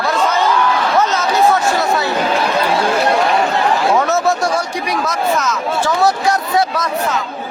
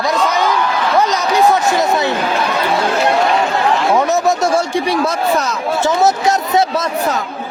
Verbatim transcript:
অনবদ্য গোলকিপিং বাদশা, চমৎকার সেভ বাদশা।